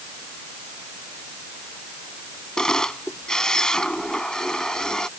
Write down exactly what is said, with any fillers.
(no speech)